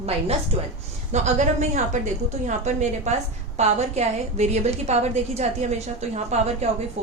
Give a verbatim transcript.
Minus twelve. Now अगर अब मैं यहाँ पर देखूं तो यहाँ पर मेरे पास पावर क्या है, वेरिएबल की पावर देखी जाती है हमेशा, तो यहाँ पावर क्या हो गई